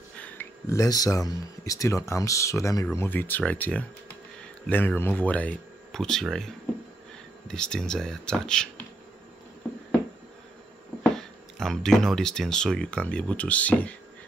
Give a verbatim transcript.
Let's um it's still on arms, so let me remove it right here. Let me remove what I put here, these things I attach. I'm doing all these things so you can be able to see